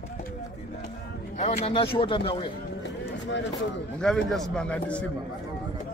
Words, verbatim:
Ayo nanda short on the way. Mungabe just banga disima.